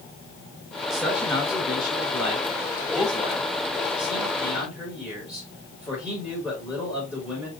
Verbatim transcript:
Such an observation of life, his life, seemed beyond her years, for he knew but little of the women